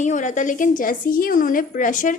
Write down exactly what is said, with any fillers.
नहीं हो रहा था, लेकिन जैसे ही उन्होंने प्रेशर